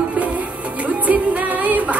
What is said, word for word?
อยู่ที่ไหน